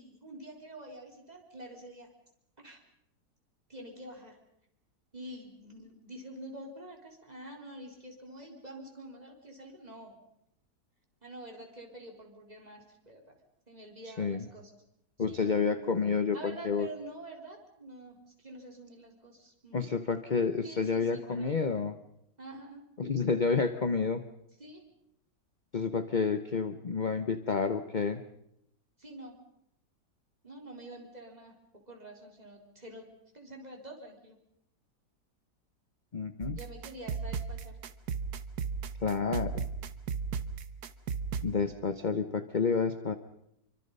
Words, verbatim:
Y un día que me voy a visitar, claro, ese día tiene que bajar. Y dice, ¿nos vamos para la casa? Ah, no, y es que es como, hey, vamos, comemos algo, ¿quieres algo? No. Ah, no, ¿verdad que me peleó por Burger Master? ¿Verdad? Se me olvidaban las Sí. cosas. Usted Sí. ya había comido, yo Ah, para ¿verdad? qué voy. Pero no, ¿verdad? No, es que yo no sé asumir las cosas. Mm. Usted para qué, usted Sí, ya sí, había sí, para. comido. Ajá, Usted ya había comido. sí, Entonces, ¿para qué, qué va a invitar o qué? sí, no. No, no me iba a invitar a nada. O con razón, sino, se, no, se me todo tranquilo. Ujú. Ya me quería hasta despachar. Claro. Despachar, ¿y para qué le iba a despachar?